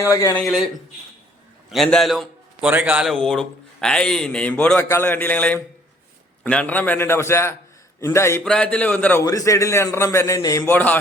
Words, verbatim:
നിങ്ങളൊക്കെ ആണെങ്കിൽ എന്തായാലും കുറേ കാലം ഓടും. ഏയ് നെയിം ബോർഡ് വെക്കാനുള്ള കണ്ടില്ല നിങ്ങളെ രണ്ടെണ്ണം വരുന്നുണ്ട്. പക്ഷെ എൻ്റെ അഭിപ്രായത്തിൽ എന്താ ഒരു സൈഡിൽ രണ്ടെണ്ണം വരുന്നത് നെയിം ബോർഡ്